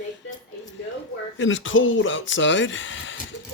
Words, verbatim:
And it's cold outside.